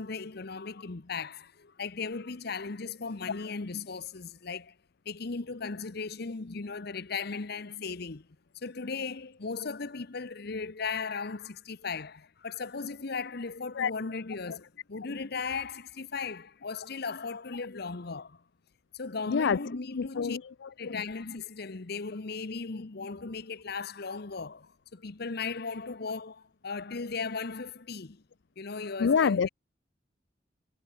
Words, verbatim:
the economic impacts. Like there would be challenges for money and resources, like taking into consideration, you know, the retirement and saving. So today, most of the people retire around sixty-five. But suppose if you had to live for two hundred years, would you retire at sixty-five or still afford to live longer? So Yeah, government would need exactly. to change So, the retirement system. They would maybe want to make it last longer. So people might want to work uh, till they are one hundred fifty, you know, years, yeah, and